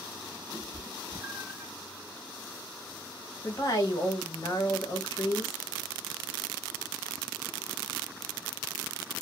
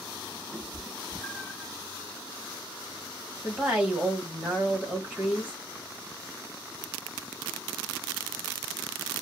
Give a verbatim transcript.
Goodbye, you old gnarled oak trees.